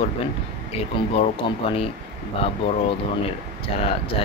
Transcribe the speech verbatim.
করবেন। এরকম বড় কোম্পানি বা বড় ধরনের যারা